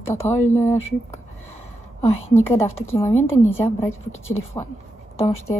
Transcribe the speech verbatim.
Тотальная ошибка. Ой, никогда в такие моменты нельзя брать в руки телефон. Потому что я